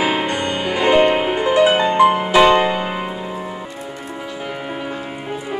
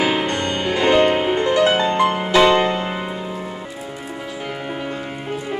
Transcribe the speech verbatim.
(no speech)